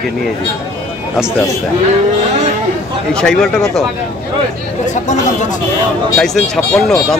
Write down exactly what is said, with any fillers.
নিয়ে যাই আস্তে আস্তে। এই শাহিওয়ালটা কত চাইছেন? ছাপ্পান্ন দাম